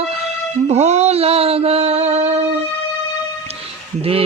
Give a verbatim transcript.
भोला गा दे